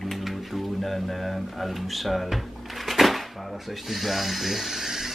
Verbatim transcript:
Minuto na ng almusal para sa estudyante.